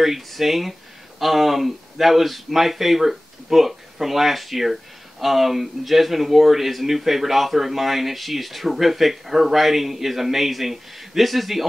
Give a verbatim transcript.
Buried Sing. Um, that was my favorite book from last year. Um, Jesmyn Ward is a new favorite author of mine. She is terrific. Her writing is amazing. This is the